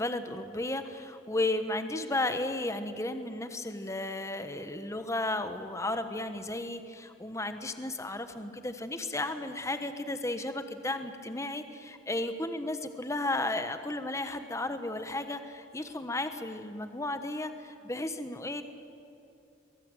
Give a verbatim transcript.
بلد أوروبية، وما عنديش بقى إيه يعني جيران من نفس ال- اللغة وعرب يعني زيي، وما عنديش ناس أعرفهم كده، فنفسي أعمل حاجة كده زي شبكة دعم اجتماعي. آه، يكون الناس دي كلها كل ما ألاقي حد عربي ولا حاجة يدخل معايا في المجموعة دي، بحيث إنه إيه